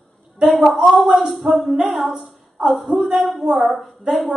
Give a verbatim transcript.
They were always pronounced of who they were. They were